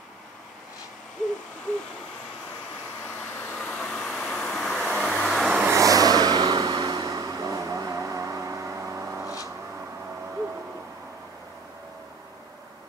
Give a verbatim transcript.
(no speech)